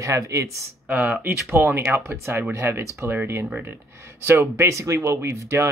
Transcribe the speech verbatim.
have its, uh, each pole on the output side would have its polarity inverted. So basically what we've done